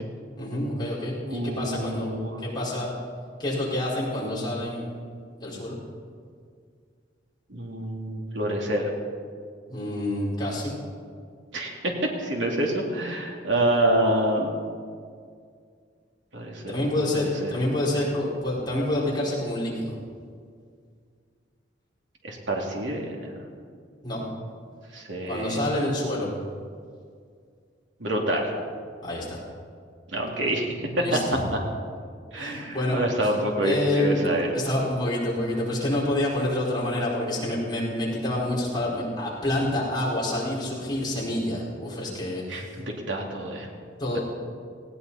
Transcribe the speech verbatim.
Uh-huh, ok, ok. ¿Y qué pasa cuando, qué pasa, qué es lo que hacen cuando salen del suelo? Mm, florecer. Mm, casi. Si no es eso. Uh, florecer. También puede ser, florecer. También puede ser, puede, también puede aplicarse como un líquido. Esparcir. No. Sí. Cuando sale del suelo. Brotar. Ahí está. Ok. Bueno, no, estaba un poco eh, esa, eh. Estaba un poquito, un poquito, pero es que no podía ponerlo de otra manera porque es que me, me, me quitaba muchas palabras. Planta, agua, salir, surgir, semilla. Uf, es que... Te quitaba todo, eh. Todo.